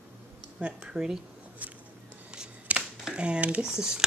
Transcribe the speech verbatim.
Isn't that pretty? And this is